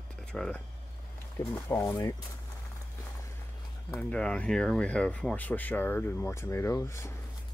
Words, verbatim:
to try to get them to pollinate. And down here we have more Swiss chard and more tomatoes.